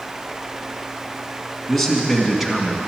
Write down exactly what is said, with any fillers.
This has been determined.